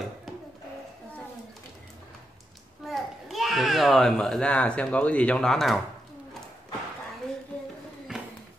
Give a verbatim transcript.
Đúng rồi, mở ra xem có cái gì trong đó nào.